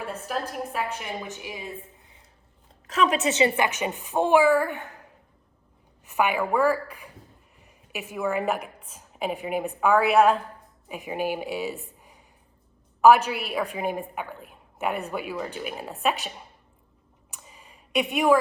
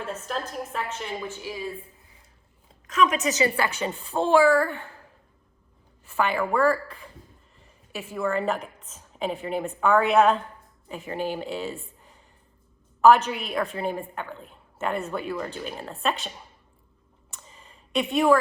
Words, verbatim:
the stunting section, which is competition section four, firework, if you are a nugget. And if your name is Aria, if your name is Audrey, or if your name is Everly. That is what you are doing in this section. If you are